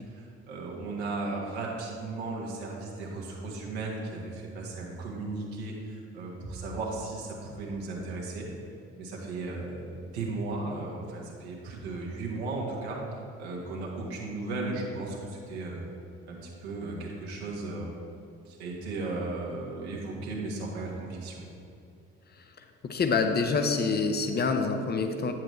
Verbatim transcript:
Heu, on a rapidement le service des ressources humaines qui avait fait passer un communiqué, heu, pour savoir si ça pouvait nous intéresser. Mais ça fait, heu, des mois, heu, enfin ça fait plus de huit mois en tout cas, heu, qu'on n'a aucune nouvelle. Je pense que c'était, heu, un petit peu, heu, quelque chose, heu, qui a été, heu, évoqué mais sans réelle conviction. OK, bah, déjà, c'est c'est bien dans un premier temps